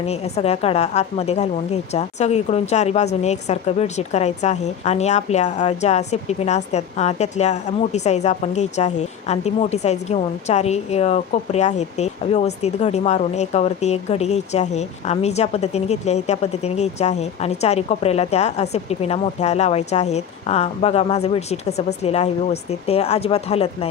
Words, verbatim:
आणि सगळ्या कडा आतमध्ये घालवून घ्यायच्या. सगळीकडून चारी बाजूने एकसारखं बेडशीट करायचं आहे आणि आपल्या ज्या सेफ्टी पिन असतात त्यातल्या मोठी साईज आपण घ्यायची आहे आणि ती मोठी साईज घेऊन चारी कोपरे आहेत ते व्यवस्थित घडी मारून एकावरती एक घडी घ्यायची आहे. मी ज्या पद्धतीने घेतली आहे त्या पद्धतीने घ्यायची आहे आणि चारी कोपऱ्याला त्या सेफ्टी पिना मोठ्या लावायच्या आहेत. बघा माझं बेडशीट कसं बसलेलं आहे व्यवस्थित, ते अजिबात हलत नाही.